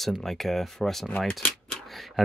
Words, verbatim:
like a fluorescent light. And